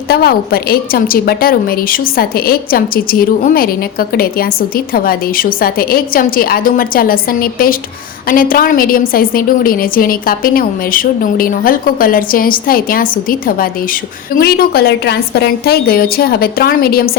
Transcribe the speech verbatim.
તવા ઉપર એક ચમચી બટર ઉમેરીશું, સાથે એક ચમચી જીરું ઉમેરીને કકડે ત્યાં સુધી થવા દઈશું. સાથે એક ચમચી આદુ મરચાં લસણની પેસ્ટ અને ત્રણ મીડિયમ સાઇઝની ડુંગળીને ઝીણી કાપીને ઉમેરશું. ડુંગળીનો હલકો કલર ચેન્જ થાય ત્યાં સુધી થવા દઈશું. ડુંગળીનો કલર ટ્રાન્સપરન્ટ થઈ ગયો છે. હવે ત્રણ મીડિયમ